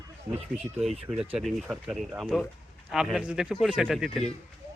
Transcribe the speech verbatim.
নিষ্পেষিত এই স্বৈরাচারী সরকারের আমল। আপনার যদি একটু পরিচয়টা দিতেন।